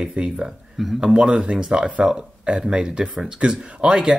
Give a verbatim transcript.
fever. Mm-hmm. And one of the things that I felt had made a difference, because I get